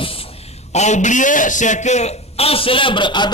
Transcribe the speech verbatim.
a oublié, c'est que un célèbre